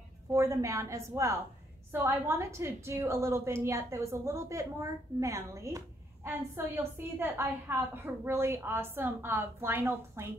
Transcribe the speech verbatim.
for the man as well. So I wanted to do a little vignette that was a little bit more manly. And so you'll see that I have a really awesome uh, vinyl plank